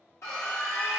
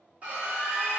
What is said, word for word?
(no speech)